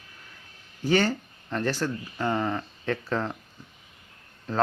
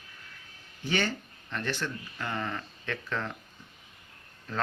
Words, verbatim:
ये जैसे एक